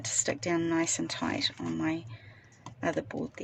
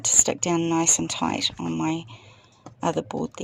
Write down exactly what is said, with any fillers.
to stick down nice and tight on my other board there.